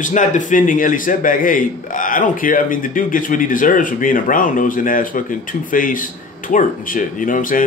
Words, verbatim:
It's not defending Elie Seckbach. Hey, I don't care. I mean, the dude gets what he deserves for being a brown nose and ass fucking two-faced twerk and shit. You know what I'm saying?